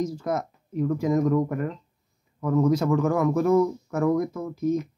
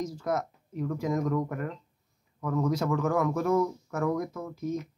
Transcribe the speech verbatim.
Please उसका YouTube channel grow करो और उनको भी सपोर्ट करो। हमको तो करोगे तो ठीक,